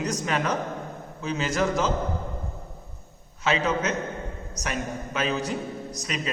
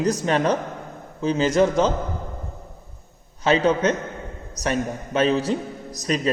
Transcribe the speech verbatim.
In this manner, we measure the height of a sine bar by using slip gauge.